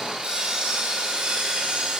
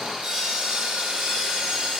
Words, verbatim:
(no speech)